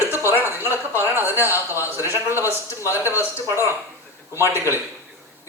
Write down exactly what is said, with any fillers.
എടുത്ത് പറയണം, നിങ്ങളൊക്കെ പറയണം. അതിന് സുരേഷ് അങ്കിളുടെ ഫസ്റ്റ് മകന്റെ ഫസ്റ്റ് പടമാണ് കുമ്മാട്ടിക്കളി.